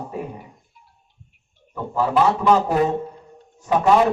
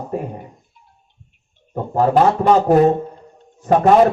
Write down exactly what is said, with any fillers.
हैं तो परमात्मा को साकार